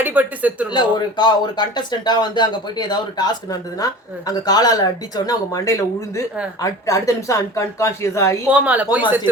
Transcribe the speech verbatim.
அடிபட்டு செத்துரும். இல்ல ஒரு ஒரு கண்டஸ்டன்டா வந்து அங்க போயிட்டு ஏதாவது ஒரு டாஸ்க் நடந்ததுன்னா அங்க காலால அடிச்ச உடனே அவங்க மண்டையில உழுந்து அடுத்த நிமிஷம் அன்கான்ஷியஸ் ஆகி கோமால போய்